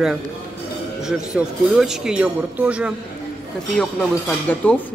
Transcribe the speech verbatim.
Уже все в кулечке, йогурт тоже. Кофеек на выход готов.